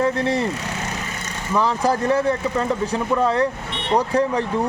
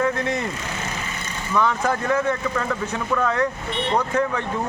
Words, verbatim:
ਵੀ ਨਹੀਂ। ਮਾਨਸਾ ਜ਼ਿਲ੍ਹੇ ਦੇ ਇੱਕ ਪਿੰਡ ਬਿਸ਼ਨਪੁਰਾ ਏ, ਉੱਥੇ ਮਜ਼ਦੂਰ